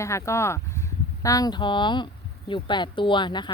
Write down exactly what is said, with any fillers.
นะคะก็ตั้งท้องอยู่แปดตัวนะคะ